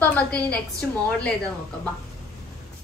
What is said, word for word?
അപ്പൊ നമുക്ക് ഇനി നെക്സ്റ്റ് മോഡൽ ഏതാ നോക്കാം.